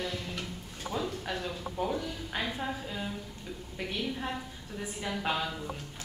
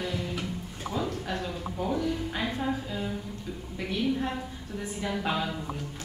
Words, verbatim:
ähm, Grund, also Bowden einfach äh, begeben hat, sodass sie dann Bauern wurde.